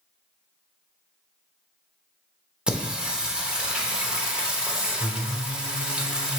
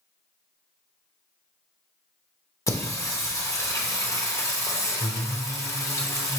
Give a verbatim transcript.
(no speech)